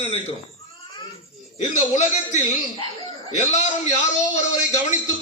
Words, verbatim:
நினைக்கிறோம். இந்த உலகத்தில் எல்லாரும் யாரோ ஒருவரை கவனித்து